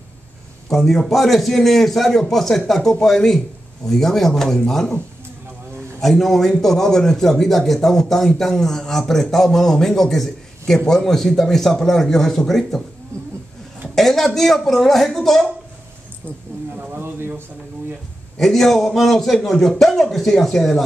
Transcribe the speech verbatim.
Cuando Dios Padre, si es necesario, pasa esta copa de mí. Oígame, amados hermanos. Hay unos momentos dados en nuestra vida que estamos tan y tan apretados, hermano Domingo, que, que podemos decir también esa palabra, Dios Jesucristo. Él la dijo, pero no la ejecutó. Alabado Dios, aleluya. Él dijo, hermano, no, yo tengo que seguir hacia adelante.